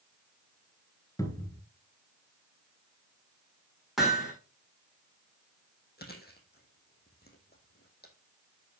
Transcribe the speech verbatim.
(no speech)